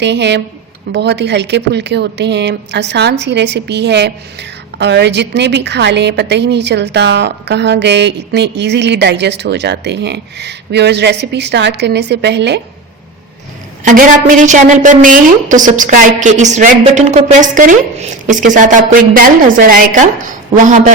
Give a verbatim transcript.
हैं, बहुत ही हल्के फुल्के होते हैं, आसान सी रेसिपी है और जितने भी खा लें पता ही नहीं चलता कहाँ गए, इतने इजीली डाइजेस्ट हो जाते हैं। व्यूअर्स, रेसिपी स्टार्ट करने से पहले अगर आप मेरे चैनल पर नए हैं तो सब्सक्राइब के इस रेड बटन को प्रेस करें। इसके साथ आपको एक बेल नजर आएगा, वहां पर